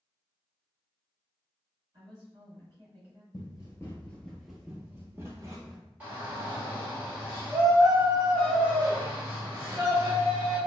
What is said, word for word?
I was home. I can't make it happen. Stop it!